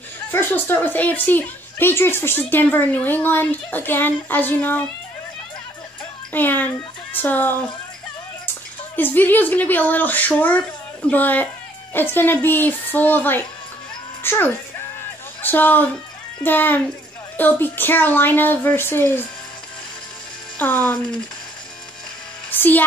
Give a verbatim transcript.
First, we'll start with A F C Patriots versus Denver and New England, again, as you know. And so, this video is going to be a little short, but it's going to be full of, like, truth. So, then, it'll be Carolina versus um, Seattle.